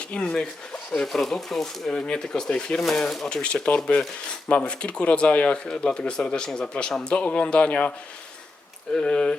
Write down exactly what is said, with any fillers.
innych produktów, nie tylko z tej firmy. Oczywiście torby mamy w kilku rodzajach, dlatego serdecznie zapraszam do oglądania.